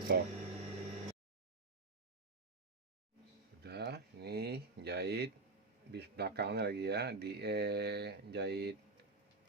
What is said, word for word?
Stop. Sudah, ini jahit bis belakangnya lagi ya, di eh, jahit